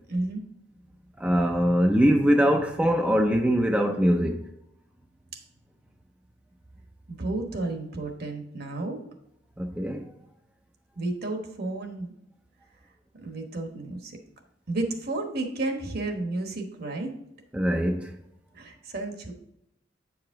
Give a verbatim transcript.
Mhm. Uh, live without phone or living without music? Both are important now. Okay. Without phone, without music. With phone, we can hear music, right? Right. Search